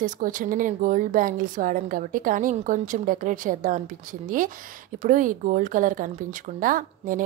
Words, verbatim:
తీసుకోవచ్చండి. నేను gold bangles వాడాను కాబట్టి, కానీ ఇంకొంచెం డెకరేట్ చేద్దాం అనిపించింది. ఇప్పుడు ఈ గోల్డ్ కలర్ కనిపించకుండా నేనే